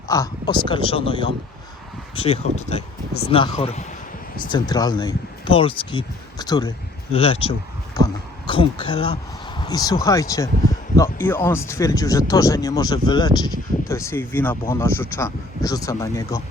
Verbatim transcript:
a oskarżono ją. Przyjechał tutaj znachor z centralnej Polski, który leczył pana Kunkela i słuchajcie, no i on stwierdził, że to, że nie może wyleczyć, to jest jej wina, bo ona rzuca, rzuca na niego